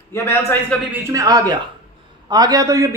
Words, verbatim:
ये bell size का भी बीच में आ गया आ गया तो ये